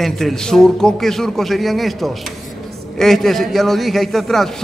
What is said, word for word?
Entre el surco, ¿qué surcos serían estos? Este, ya lo dije, ahí está atrás.